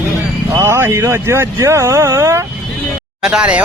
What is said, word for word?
Oh, hero Jojo. Ada